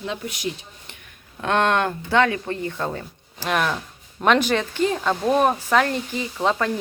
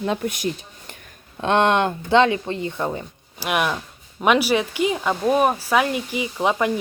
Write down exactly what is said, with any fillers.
Напишіть. А, далі поїхали. А, манжетки або сальники клапанів.